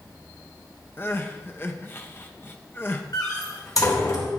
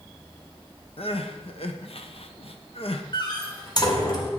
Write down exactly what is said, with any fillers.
(no speech)